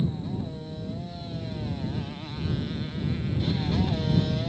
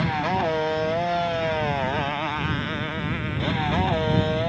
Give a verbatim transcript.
(no speech)